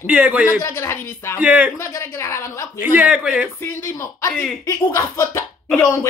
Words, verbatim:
yego yego magaragara hari bisamba magaragara hari abantu bakuye yego yego sindimo ati ugafata yongwe